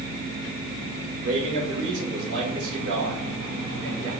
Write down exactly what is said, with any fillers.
Raving of the reason was likeness to God. And